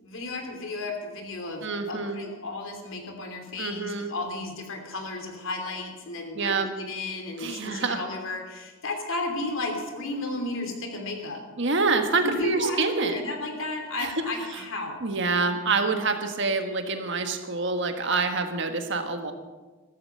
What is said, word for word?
video after video after video of, of Mhm. putting all this makeup on your face with Mhm. all these different colors of highlights and then Yep. blending it in and smooshing it all over. That's gotta be like three millimeters thick of makeup. Yeah, it's not good for You your have to wear skin. that like that? I I how? Yeah, I would have to say, like, in my school, like, I have noticed that a lo